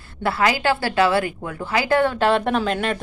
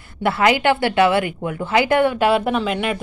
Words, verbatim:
the height of the tower equal to height of the tower தான் நம்ம என்ன